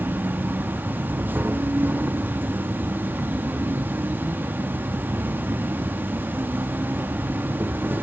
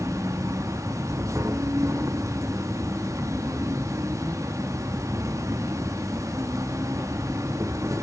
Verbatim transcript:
(no speech)